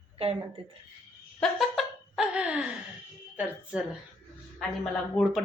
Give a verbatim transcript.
काय म्हणते तर चला. आणि मला गोड पण